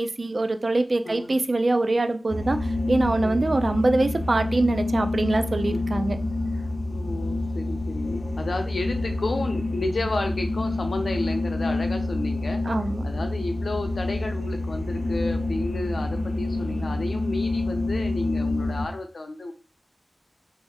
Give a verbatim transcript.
பேசி ஒரு தொலைபே கைபேசி வழியா உரையாடும்போது தான், "ஏய் நான் உன்ன வந்து ஒரு அம்பது வயசு பாட்டின்னு நெனச்சேன்." அப்படின்லாம் சொல்லியிருக்காங்க. ஓ! சரி, சரி. அதாவது எழுத்துக்கும், நிஜ வாழ்க்கைக்கும் சம்மந்தம் இல்லங்கிறத அழகா சொன்னீங்க. ஆமா. அதாவது இவ்ளோ தடைகள் உங்களுக்கு வந்திருக்கு அப்படின்னு அத பத்தியும் சொன்னீங்க. அதையும் மீறி வந்து நீங்க உங்களோட ஆர்வத்த வந்து